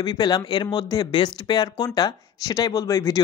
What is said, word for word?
ভেবে পেলাম এর মধ্যে বেস্ট পেয়ার কোনটা সেটাই বলবো এই ভিডিও।